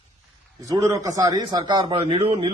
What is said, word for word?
చూడరు ఒకసారి సర్కార్ నిలువు